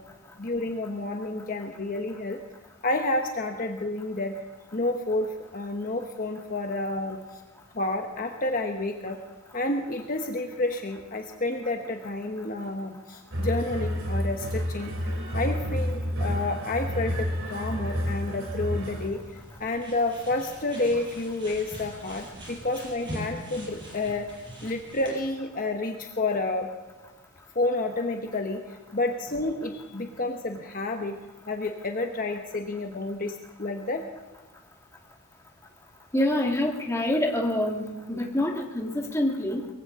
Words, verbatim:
during a morning can really help. I have started doing that no phone, uh, no phone for a hour after I wake up, and it is refreshing. I spend that time uh, journaling or uh, stretching. I feel uh, I felt calmer and uh, throughout the day. And the first day few ways are hard because my hand could uh, literally uh, reach for a phone automatically, but soon it becomes a habit. Have you ever tried setting a boundaries like that? Yeah, I have tried, um, but not consistently.